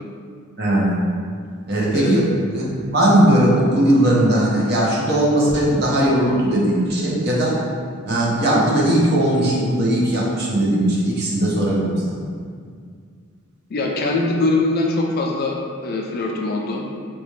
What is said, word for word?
Evet. Eee, peki, ııı, var mı böyle okul yıllarında, hani, "Ya, şu da olmasaydı daha iyi olurdu." dediğin bir şey ya da, eee, "Ya, bu da iyi ki olmuş, bunu da iyi ki yapmışım." dediğin bir şey? İkisini de sorabilirim sana. Ya kendi bölümümden çok fazla e, flörtüm oldu.